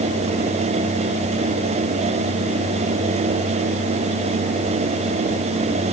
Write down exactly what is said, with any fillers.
(no speech)